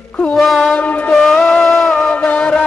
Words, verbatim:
Cuando